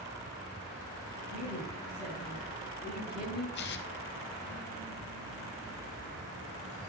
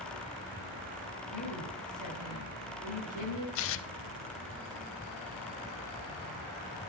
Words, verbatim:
You, said he, will you give me